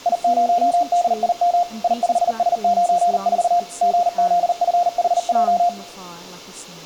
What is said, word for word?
He flew into a tree and beat his black wings as long as he could see the carriage, that shone from afar like a snow.